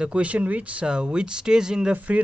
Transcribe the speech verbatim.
The question which uh, which stage in the free